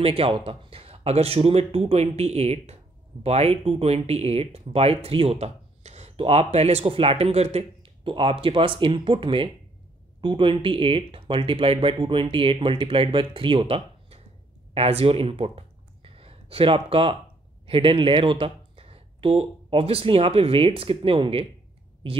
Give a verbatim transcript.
में क्या होता, अगर शुरू में to twenty eight by two twenty eight by three होता तो आप पहले इसको फ्लैटन करते, तो आपके पास इनपुट में to twenty eight multiplied by two twenty eight multiplied by three होता एज योर इनपुट, फिर आपका हिडन लेयर होता। तो ऑब्वियसली यहाँ पे वेट्स कितने होंगे,